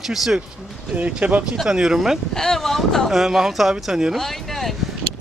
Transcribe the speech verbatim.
Kimse yok. E, kebapçıyı tanıyorum ben. He, Mahmut abi. E, Mahmut abi tanıyorum. Aynen.